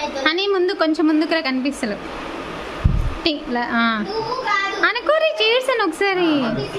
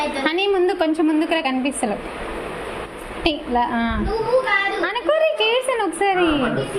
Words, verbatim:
అని ముందు కొంచెం ముందుకు రా కనిపిస్తలేవు అనుకోరి చేర్సాను ఒకసారి